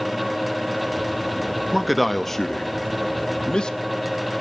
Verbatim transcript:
Crocodile shooting. Miss